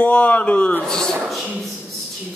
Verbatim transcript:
waters.